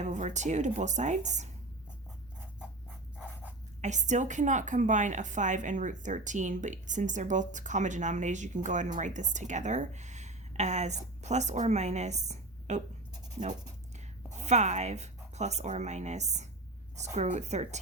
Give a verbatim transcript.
over two to both sides. I still cannot combine a five and root thirteen, but since they're both common denominators, you can go ahead and write this together as plus or minus, oh, nope, five plus or minus square root thirteen.